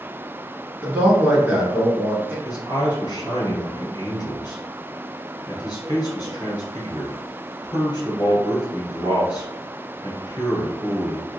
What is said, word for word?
A dog like that don't want... His eyes were shining like an angel's, and his face was transfigured, purged of all earthly dross, and pure and holy.